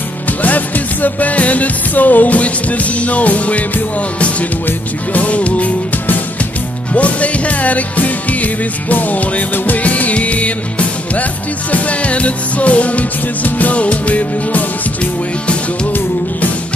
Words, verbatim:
Left this abandoned soul which doesn't know where it belongs to, where to go. What they had it could give is blown in the wind. Left this abandoned soul which doesn't know where it belongs to, where to go.